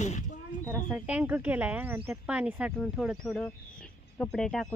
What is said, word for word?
तर असा टँक केला आहे आणि त्यात पाणी साठवून थोडं थोडं कपडे टाकून